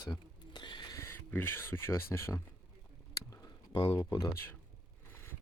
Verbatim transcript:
Це більш сучасніша паливоподача.